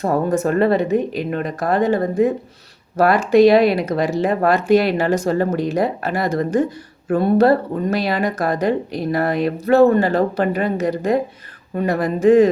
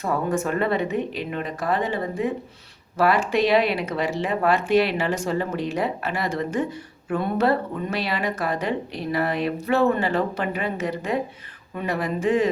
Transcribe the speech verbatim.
So அவங்க சொல்ல வருது, என்னோடய காதலை வந்து வார்த்தையாக எனக்கு வரல, வார்த்தையாக என்னால் சொல்ல முடியல, ஆனால் அது வந்து ரொம்ப உண்மையான காதல். நான் எவ்வளோ உன்னை லவ் பண்ணுறேங்கிறத உன்னை வந்து